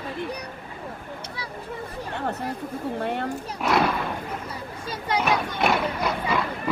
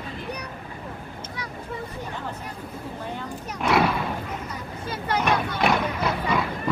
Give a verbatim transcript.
然后现在出去买呀。现在要做一个三。